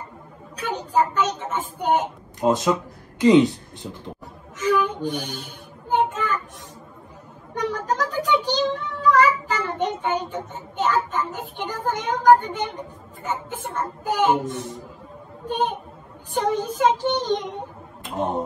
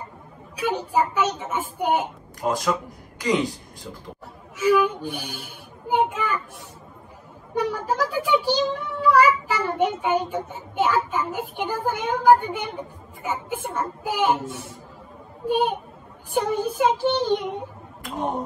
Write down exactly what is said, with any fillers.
借りちゃったりとかして。あ、借金しちゃったと。はい。うん、なんか、まあ、もともと貯金もあったので、二人とかってあったんですけど、それをまず全部使ってしまって、うん、で、消費者金融。あ